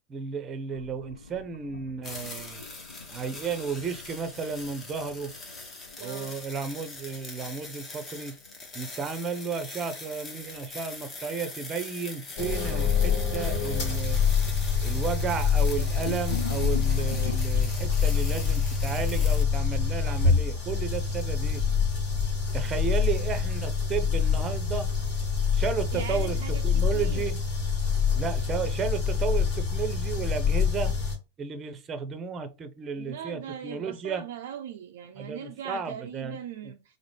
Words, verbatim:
ال- ال- لو انسان آه، عيان وبيشكي مثلا من ظهره، آه، العمود آه، العمود الفقري، يتعمل له أشعة من أشعة مقطعية تبين فين الحتة ال- الوجع أو الألم أو ال- ال- الحتة اللي لازم تتعالج أو تعمل لها العملية. كل ده بسبب إيه؟ تخيلي إحنا الطب النهاردة شالوا التطور يعني حاجة التكنولوجي. كتير. لا، شا- شالوا التطور التكنولوجي والأجهزة اللي بيستخدموها التك... اللي لا فيها ده يبقى تكنولوجيا. صعب قوي، يعني ده مش هنرجع صعب ده، تقريبا